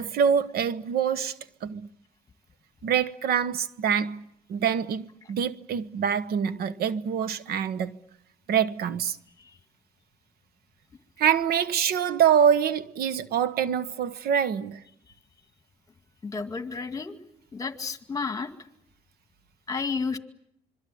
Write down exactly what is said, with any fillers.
Flour, egg washed, uh, breadcrumbs, then then it dipped it back in uh, egg wash and the breadcrumbs. And make sure the oil is hot enough for frying. Double breading? That's smart. I usually